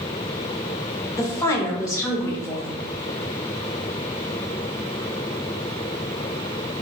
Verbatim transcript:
The fire was hungry for them.